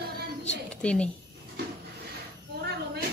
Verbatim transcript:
Seperti ini.